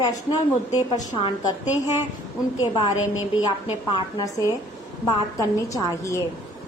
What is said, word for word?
Professional मुद्दे परेशान करते हैं उनके बारे में भी अपने पार्टनर से बात करनी चाहिए।